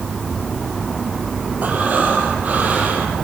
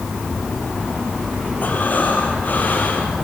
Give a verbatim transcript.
(no speech)